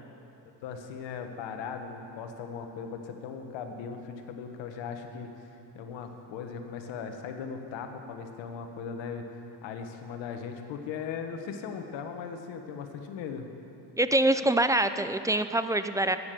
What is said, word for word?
eu tô assim, né, parado, encosta alguma coisa, pode ser até um cabelo, um fio de cabelo que eu já acho que é alguma coisa, já começa a sair dando tapa para ver se tem alguma coisa, né, ali em cima da gente, porque não sei se é um trauma, mas assim, eu tenho bastante medo. Eu tenho isso com barata, eu tenho pavor de barata.